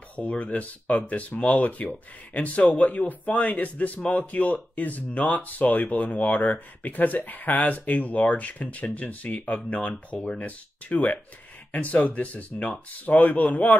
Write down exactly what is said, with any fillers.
polar this of this molecule. And so what you will find is this molecule is not soluble in water because it has a large contingency of nonpolarness to it. And so this is not soluble in water.